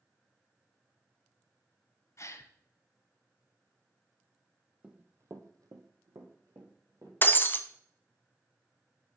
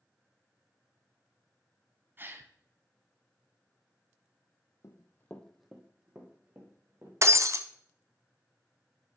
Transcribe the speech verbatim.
(no speech)